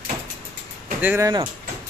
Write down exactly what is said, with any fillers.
देख रहे हैं ना।